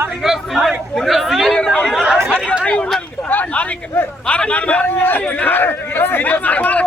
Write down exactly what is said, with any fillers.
നിങ്ങൾ